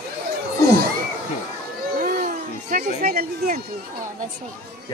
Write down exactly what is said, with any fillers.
Só que sai dali dentro. Ó, vai sair.